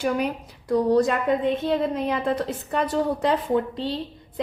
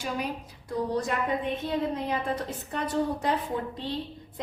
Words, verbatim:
में, तो वो जाकर देखिए अगर नहीं आता। तो इसका जो होता है फोर्टी